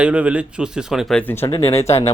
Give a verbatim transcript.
లైవ్లో వెళ్ళి చూసి తీసుకోవడానికి ప్రయత్నించండి. నేనైతే ఆయన